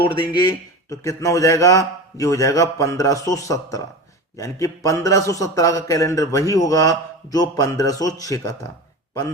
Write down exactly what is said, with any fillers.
जोड़ देंगे तो कितना हो जाएगा, ये हो जाएगा पंद्रह सौ सत्रह, यानी कि पंद्रह सौ सत्रह का कैलेंडर वही होगा जो पंद्रह सौ छह का था।